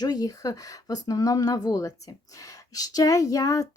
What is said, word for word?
їх в основному на вулиці. Ще я